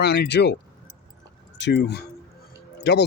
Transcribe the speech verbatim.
crowning jewel to double